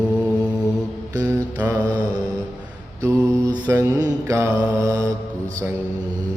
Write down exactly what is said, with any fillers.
मुक्त था तू संग का कुसंग।